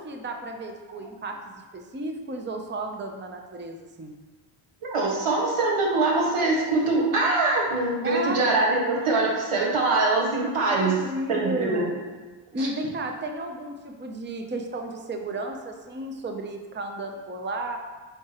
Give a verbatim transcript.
Que dá pra ver, tipo, em parques específicos ou só andando na natureza, assim? Não, só você andando lá, você escuta um, ah, um grito de arara e você olha pro céu e tá lá, elas em pares. E vem cá, tem algum tipo de questão de segurança, assim, sobre ficar andando por lá?